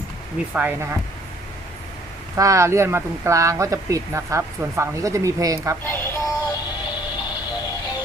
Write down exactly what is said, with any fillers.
มีไฟนะฮะถ้าเลื่อนมาตรงกลางก็จะปิดนะครับส่วนฝั่งนี้ก็จะมีเพลงครับ